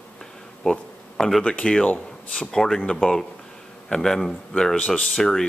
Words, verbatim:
both under the keel, supporting the boat, and then there's a series